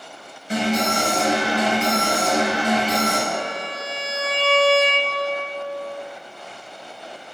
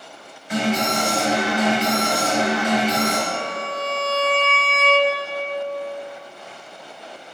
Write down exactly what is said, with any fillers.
(no speech)